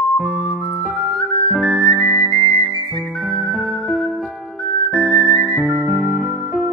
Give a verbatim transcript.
(no speech)